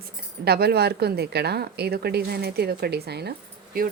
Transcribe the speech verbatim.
Double work ఉంది ఇక్కడ, ఇదొక డిజైన్ అయితే ఇదొక డిజైన్.